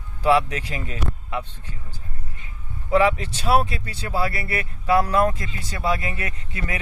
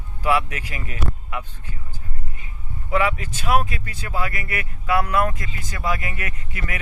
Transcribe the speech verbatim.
तो आप देखेंगे आप सुखी हो जाएंगे और आप इच्छाओं के पीछे भागेंगे, कामनाओं के पीछे भागेंगे कि मेरे